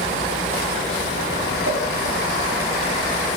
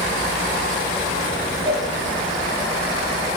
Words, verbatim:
(no speech)